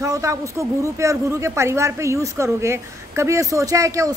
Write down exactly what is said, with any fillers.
होता आप उसको गुरु पे और गुरु के परिवार पे यूज करोगे। कभी ये सोचा है क्या